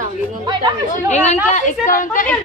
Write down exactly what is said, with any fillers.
Ingon ka, ikaw ka.